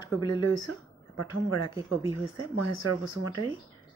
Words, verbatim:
কৰিবলৈ লৈছোঁ। প্ৰথম গৰাকী কবি হৈছে মহেশ্বৰ বসুমতাৰী।